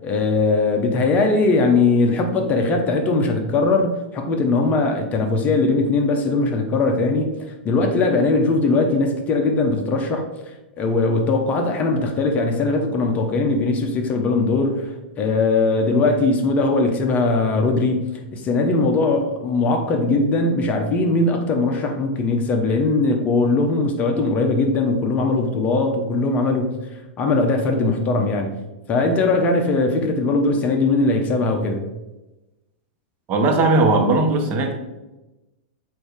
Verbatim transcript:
آه، بيتهيألي يعني الحقبة التاريخية بتاعتهم مش هتتكرر، حقبة ان هما التنافسية اللي بين اتنين بس دول مش هتتكرر تاني. دلوقتي لا، بقينا بنشوف دلوقتي ناس كتيرة جدا بتترشح، آه، والتوقعات احيانا بتختلف. يعني السنة اللي فاتت كنا متوقعين ان فينيسيوس يكسب البالون دور، آه، دلوقتي اسمه ده هو اللي كسبها رودري. السنة دي الموضوع معقد جدا، مش عارفين مين اكتر مرشح ممكن يكسب، لان كلهم مستوياتهم قريبة جدا، وكلهم عملوا بطولات، وكلهم عملوا عملوا اداء فردي محترم يعني. فانت ايه رايك يعني في فكره البالون دور السنه دي، مين اللي هيكسبها وكده؟ والله يا صاحبي، هو البالون دور السنه دي